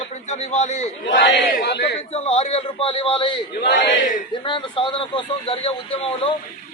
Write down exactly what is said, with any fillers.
Pension ఇవ్వాలి, పింఛన్లు ఆరు వేల రూపాయలు ఇవ్వాలి. డిమాండ్ సాధన కోసం జరిగే ఉద్యమంలో